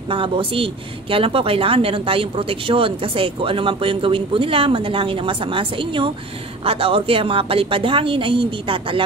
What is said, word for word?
mga bossy. Kaya lang po, kailangan meron tayong proteksyon kasi kung ano man po yung gawin po nila, manalangin ng masama sa inyo at or kaya mga palipad hangin ay hindi tatalab.